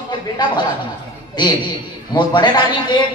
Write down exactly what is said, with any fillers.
बेटा भला देख मोर बड़े रानी के